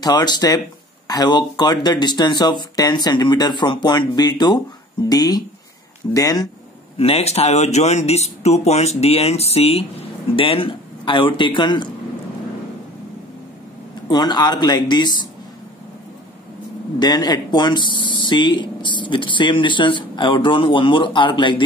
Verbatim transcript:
Third step, I have cut the distance of ten centimeters from point B to D. Then next I have joined these two points D and C. Then I have taken one arc like this. Then at point C with same distance I have drawn one more arc like this.